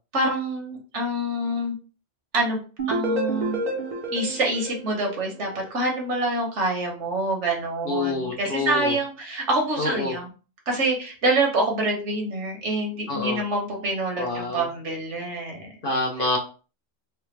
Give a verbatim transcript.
Parang ang ano, ang is sa isip mo daw po is dapat kuhanin mo lang yung kaya mo, gano'n. Oo, Kasi true. sayang ako po Oo. sayang, kasi lalo na po ako breadwinner, eh, hindi hindi Oo. naman po pinulat yung Wow. pambili. Tama.